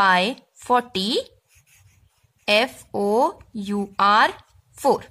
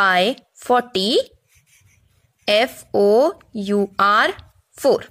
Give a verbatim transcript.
I forty, F O U R four.